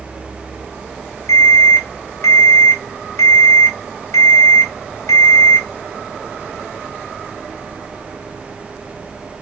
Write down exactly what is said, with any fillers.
(no speech)